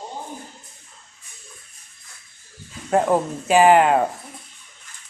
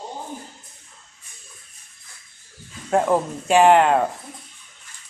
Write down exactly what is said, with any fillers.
พระองค์เจ้า